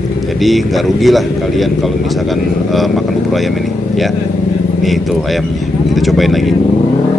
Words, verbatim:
Jadi nggak rugi lah kalian kalau misalkan uh, makan bubur ayam ini ya. Nih tuh ayamnya, kita cobain lagi.